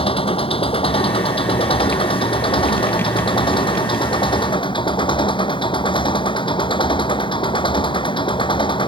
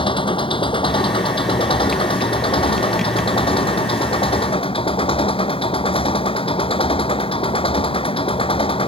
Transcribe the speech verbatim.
(no speech)